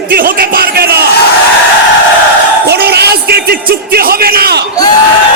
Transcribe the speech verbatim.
হতে পারবে না, কোন রাজনৈতিক চুক্তি হবে না।